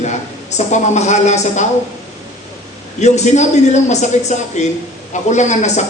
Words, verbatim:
sa pamamahala sa tao. Yung sinabi nilang masakit sa akin, ako lang ang nasakit.